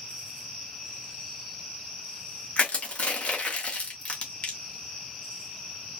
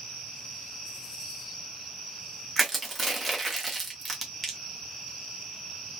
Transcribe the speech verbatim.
(no speech)